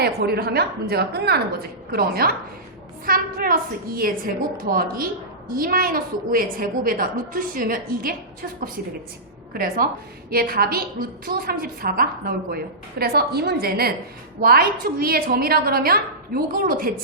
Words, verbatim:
거리를 하면 문제가 끝나는 거지. 그러면 삼 플러스 이의 제곱 더하기 이 마이너스 오의 제곱에다 루트 씌우면 이게 최소값이 되겠지. 그래서 얘 답이 루트 삼십사가 나올 거예요. 그래서 이 문제는 y축 위의 점이라 그러면 요걸로 대칭